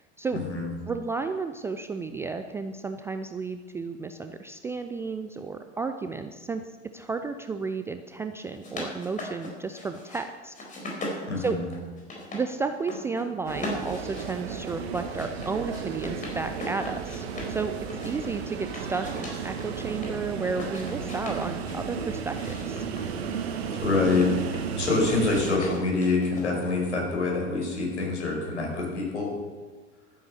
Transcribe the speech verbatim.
So, Mhm. relying on social media can sometimes lead to misunderstandings or arguments since it's harder to read intention or emotion just from text. So, Mhm. the stuff we see online also tends to reflect our own opinions back at us. So, it's easy to get stuck in an echo chamber where we miss out on other perspectives. Right. So it seems like social media can definitely affect the way that we see things or connect with people.